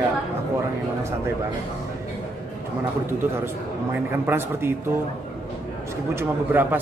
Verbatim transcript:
Ya, aku orang yang memang santai banget. Cuman aku dituntut harus memainkan peran seperti itu, meskipun cuma beberapa